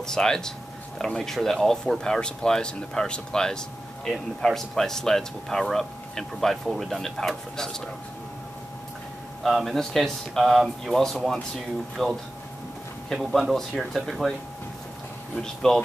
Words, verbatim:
sides. That'll make sure that all four power supplies and the power supplies and the power supply sleds will power up and provide full redundant power for the That's system. Um, in this case, um, you also want to build cable bundles here typically. You would just build